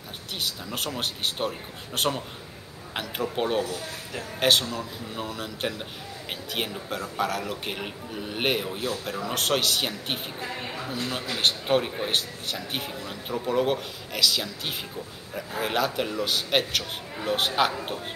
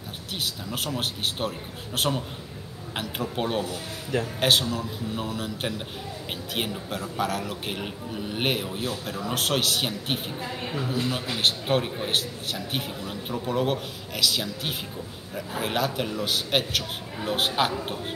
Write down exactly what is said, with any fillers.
artistas, no somos históricos, no somos antropólogos. Yeah. Eso no, no, no entiendo, entiendo, pero para lo que leo yo, pero no soy científico. Un, un histórico es científico, un antropólogo es científico, relata los hechos, los actos.